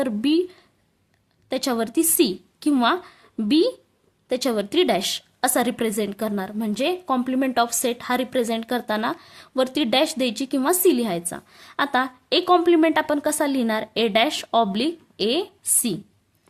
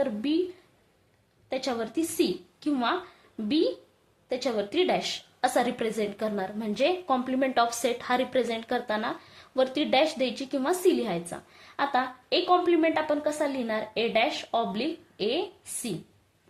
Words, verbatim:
तर बी त्याच्यावरती सी किंवा बी त्याच्यावरती डॅश असा रिप्रेझेंट करणार. म्हणजे कॉम्प्लिमेंट ऑफ सेट हा रिप्रेझेंट करताना वरती डॅश द्यायची किंवा सी लिहायचा. आता ए कॉम्प्लिमेंट आपण कसा लिहिणार? A dash oblique A C.